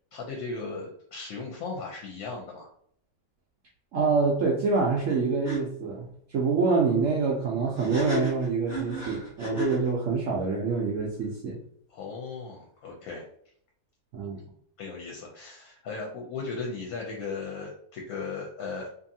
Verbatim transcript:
它的这个使用方法是一样的吗？呃，对，基本上是一个意思，只不过你那个可能很多人用一个机器，我这个就很少的人用一个机器。哦，OK，嗯。很有意思。哎呀，我我觉得你在这个这个呃